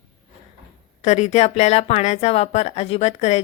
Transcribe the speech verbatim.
तर इथे आपल्याला पाण्याचा वापर अजिबात करायचा